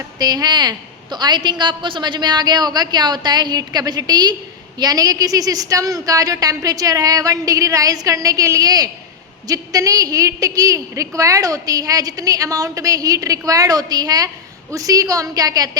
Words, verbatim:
सकते हैं। तो आई थिंक आपको समझ में आ गया होगा क्या होता है हीट कैपेसिटी, यानी कि किसी सिस्टम का जो टेम्परेचर है वन डिग्री राइज करने के लिए जितनी हीट की रिक्वायर्ड होती है, जितनी अमाउंट में हीट रिक्वायर्ड होती है, उसी को हम क्या कहते